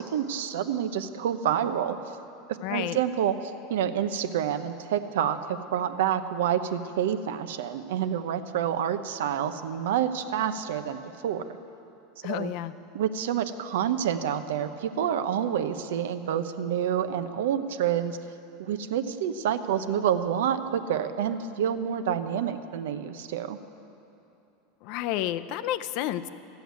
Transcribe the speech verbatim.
can suddenly just go viral. For Right. example, you know, Instagram and TikTok have brought back Y two K fashion and retro art styles much faster than before. Oh, So, yeah. with so much content out there, people are always seeing both new and old trends, which makes these cycles move a lot quicker and feel more dynamic than they used to. Right. That makes sense.